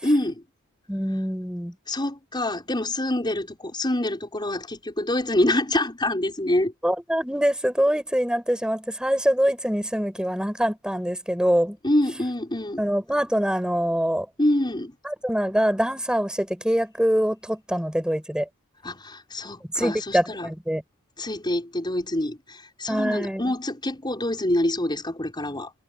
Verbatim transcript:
うん。うーん。そっか、でも住んでるとこ住んでるところは結局ドイツになっちゃったんですね。そうなんです。ドイツになってしまって、最初ドイツに住む気はなかったんですけど、うんうんうん。あの、パートナーのうん。パートナーがダンサーをしてて契約を取ったので、ドイツで。あ、そっか、ついてきたっそしたらて感じで。ついて行ってドイツに。そうなんだ。はい。もうつ結構ドイツになりそうですか？これからは。